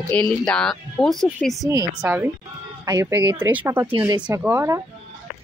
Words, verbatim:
ele dá o suficiente, sabe? Aí eu peguei três pacotinhos desse agora.